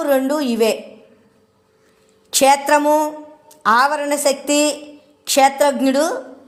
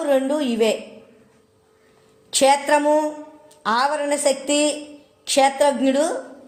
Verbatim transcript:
రెండు ఇవే. క్షేత్రము, ఆవరణ శక్తి, క్షేత్రజ్ఞుడు,